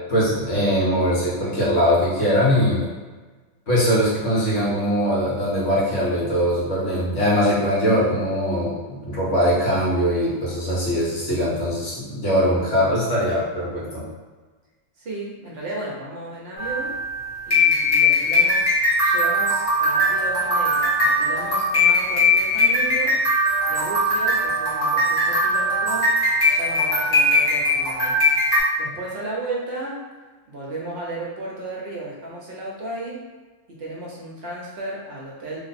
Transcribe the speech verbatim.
pues eh, moverse en cualquier lado que quieran y pues solo es que consigan como a- dónde parquearlo y todo súper bien. Y además se pueden llevar como ropa de cambio y cosas así de ese estilo, entonces llevar un carro estaría perfecto. Sí, en realidad, bueno, vamos en avión y, y alquilamos, llegamos a Río de Janeiro, alquilamos un auto en Río de Janeiro y a Búzios, que son novecientos kilómetros, ya nos vamos en el auto alquilado. Después a la vuelta, volvemos al aeropuerto de Río, dejamos el auto ahí y tenemos un transfer al hotel